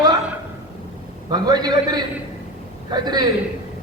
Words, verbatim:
भागवायची काहीतरी काहीतरी